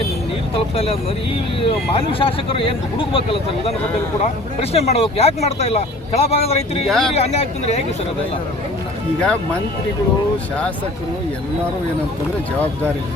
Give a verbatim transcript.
ನೀರು ತಲುಪ್ತಾ ಇಲ್ಲ ಅಂದ್ರೆ ಈ ಮಾನ್ಯ ಶಾಸಕರು ಏನು ಹುಡುಕ್ಬೇಕಲ್ಲ ಸರ್ ವಿಧಾನಸಭೆಯಲ್ಲಿ ಕೂಡ ಪ್ರಶ್ನೆ ಮಾಡಬೇಕು. ಯಾಕೆ ಮಾಡ್ತಾ ಇಲ್ಲ? ಕೆಳಭಾಗದ ರೈತರಿಗೆ ಅನ್ಯಾಯ ಆಗ್ತಂದ್ರೆ ಹೇಗೆ ಸರ್ ಅದೆಲ್ಲ? ಈಗ ಮಂತ್ರಿಗಳು ಶಾಸಕರು ಎಲ್ಲರೂ ಏನಂತಂದ್ರೆ ಜವಾಬ್ದಾರಿ